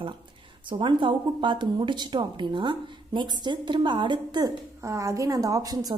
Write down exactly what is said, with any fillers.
பார்க்கலாம். So once output பார்த்து முடிச்சிட்டோம் அப்படின்னா நெக்ஸ்ட்டு திரும்ப அடுத்து அகைன் அந்த ஆப்ஷன்ஸ்